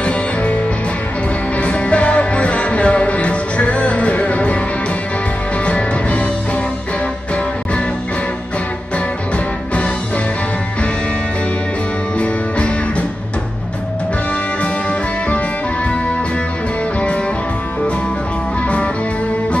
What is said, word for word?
about when I know it's true.